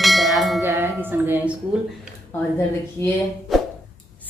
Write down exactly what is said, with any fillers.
तैयार हो गया है, किशन गए स्कूल। और इधर देखिए